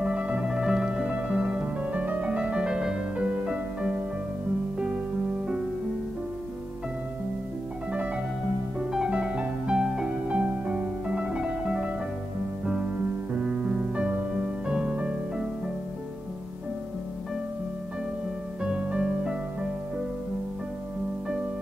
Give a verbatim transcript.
(no speech)